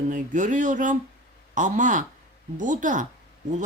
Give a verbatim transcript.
görüyorum ama bu da